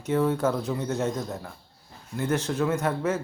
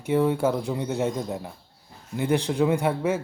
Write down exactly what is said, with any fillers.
কেউই কারো জমিতে যাইতে দেয় না। নিজস্ব জমি থাকবে,